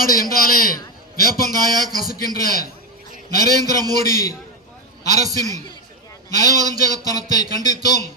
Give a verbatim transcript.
என்றாலே வேப்பங்காயா கசக்கின்ற நரேந்திர மோடி அரசின் நயவஞ்சகத்தனத்தை கண்டித்தும்